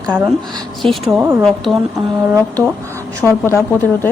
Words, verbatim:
কারণ সৃষ্ট রক্ত রক্ত স্বল্পতা প্রতিরোধে